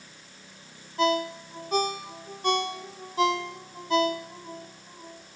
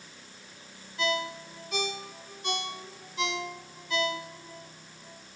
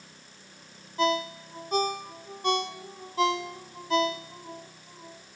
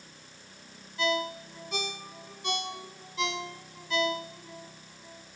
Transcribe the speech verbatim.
(no speech)